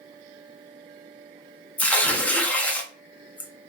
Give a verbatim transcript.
(no speech)